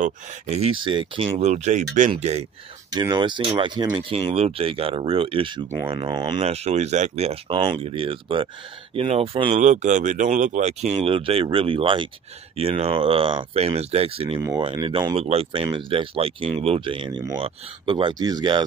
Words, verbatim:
and he said King Lil J been gay. You know, it seemed like him and King Lil J got a real issue going on. I'm not sure exactly how strong it is, but, you know, from the look of it, don't look like King Lil J really like, you know, uh, Famous Dex anymore. And it don't look like Famous Dex like King Lil J anymore. Look like these guys